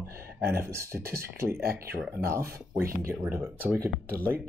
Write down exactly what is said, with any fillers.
And if it's statistically accurate enough, we can get rid of it. So we could delete